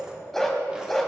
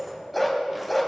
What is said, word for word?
(no speech)